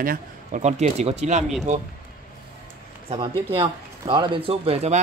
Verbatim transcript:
nhá. Còn con kia chỉ có chín mươi lăm nghìn thôi. Sản phẩm tiếp theo đó là bên shop về cho bác